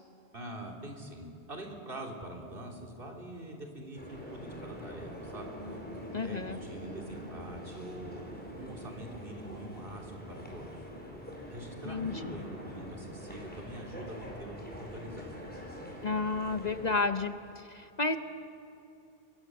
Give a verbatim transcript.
Ah, tem sim. Além do prazo para mudanças, vale definir quem cuida de cada tarefa, sabe? Critérios Uhum. de desempate ou um orçamento mínimo e um máximo para todos. Registrar tudo em Entendi. um documento acessível também ajuda a manter a organização. Ah, verdade. Mas